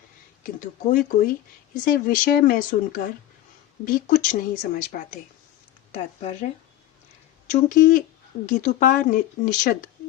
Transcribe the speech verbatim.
किंतु कोई कोई इसे विषय में सुनकर भी कुछ नहीं समझ पाते। तात्पर्य: चूंकि गीतोपनिषद